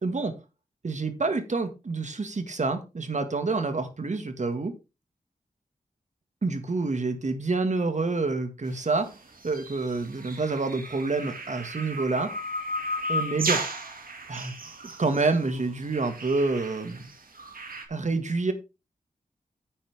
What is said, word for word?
Bon, j'ai pas eu tant de soucis que ça. Je m'attendais à en avoir plus, je t'avoue. Du coup, j'ai été bien heureux, heu, que ça, heu, que de ne pas avoir de problème à ce niveau-là. Heu, mais bon, quand même, j'ai dû un peu, hem, réduire